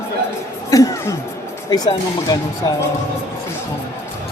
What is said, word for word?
Ay, sa ano magano sa cellphone?